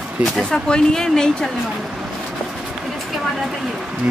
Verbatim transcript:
ठीक है, ऐसा कोई नहीं है नहीं चलने वाला। फिर इसके बाद आता है ये